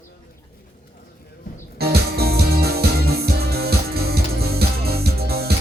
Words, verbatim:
(no speech)